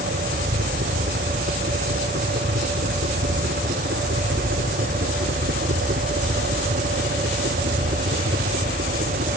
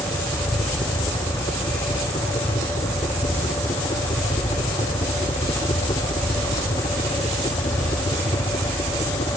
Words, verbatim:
(no speech)